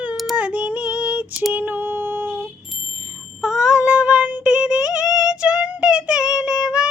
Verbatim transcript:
నెమ్మదినిచ్చెను. పాల వంటిది జుంటి తేనె